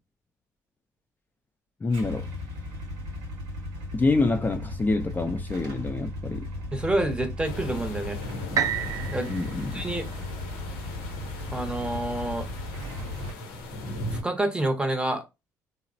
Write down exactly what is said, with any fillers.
なんだろう。ゲームの中で稼げるとか面白いよね、でもやっぱり。でそれは絶対来ると思うんだよね。いやうん普通に、あのー付加価値にお金が